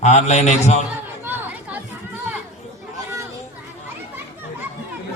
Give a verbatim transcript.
online exam